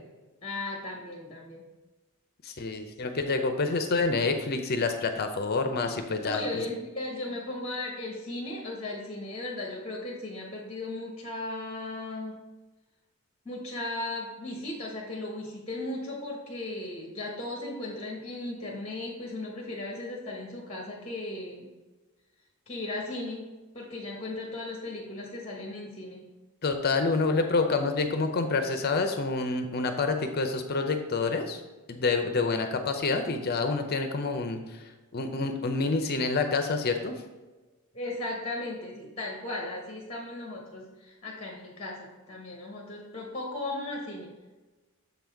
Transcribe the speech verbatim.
Ah, también, también. Sí, sino que llegó pues esto de Netflix y las plataformas y pues No, y ya hoy pues en día yo me pongo a ver el cine, o sea, el cine de verdad, yo creo que el cine ha perdido mucha, mucha visita, o sea, que lo visiten mucho porque ya todo se encuentra en, en internet y pues uno prefiere a veces estar en su casa que, que ir al cine, porque ya encuentra todas las películas que salen en cine. total uno le provoca más bien como comprarse, ¿sabes? Un, un aparatico de esos proyectores de, de buena capacidad y ya uno tiene como un, un, un, un mini cine en la casa, ¿cierto? Exactamente, sí, tal cual, así estamos nosotros acá en mi casa, también nosotros, pero poco vamos al cine.